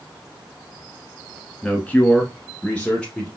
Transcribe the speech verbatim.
No cure. Research